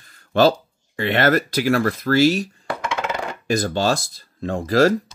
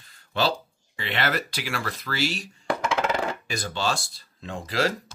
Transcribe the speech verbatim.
Well, there you have it. Ticket number three is a bust. No good.